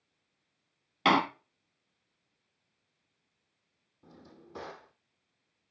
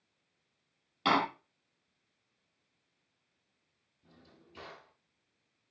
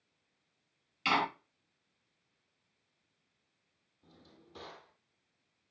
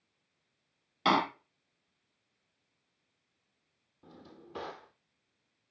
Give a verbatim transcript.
(no speech)